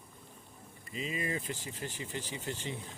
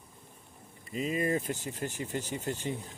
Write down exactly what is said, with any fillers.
Here, fishy, fishy, fishy, fishy.